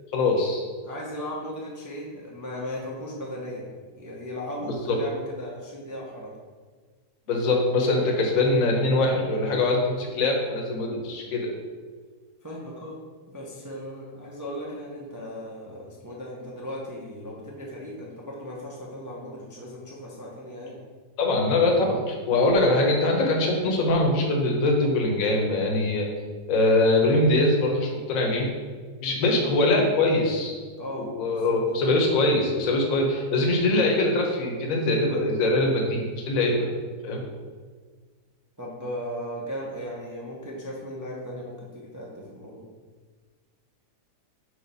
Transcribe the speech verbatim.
خلاص. عايز يلعب مودريتش ايه، ما, ما يرهقوش بدنيا، ي- يلعبوا بالظبط. لعب كده عشرين دقيقة وحركة. بالظبط، مثلا انت كسبان اتنين واحد ولا حاجه وعايز تمسك لعب، لازم مودريتش كده. فاهمك اه. بس آه، عايز اقول لك يعني انت اسمه إيه ده، انت دلوقتي لو بتبني فريق انت برضو ما ينفعش تعتمد على مودريتش، لازم تشوف اسماء تانية يعني. طبعا، لا لا طبعا. واقول لك على حاجه، انت عندك، انا شايف نص الملعب مفيش غير فيردي وبلينجهام يعني. آه، ابراهيم دياز برضه مش مقتنع بيه. مش ماشي، هو لاعب كويس اه و- بالظبط. وسابيلوس كويس، وسابيلوس كويس. بس مش دي اللعيبه اللي تلعب في في نادي زي ريال- زي ريال مدريد، مش دي اللعيبه. فاهم؟ طب آه، جام يعني ممكن شايف مين لعيبة تانية ممكن تيجي تأدي في الموضوع؟